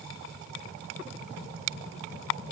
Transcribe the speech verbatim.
(no speech)